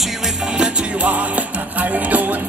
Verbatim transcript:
ชีวิตและชีวาถ้าใครโดน